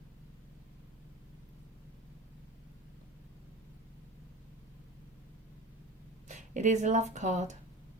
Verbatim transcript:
It is a love card.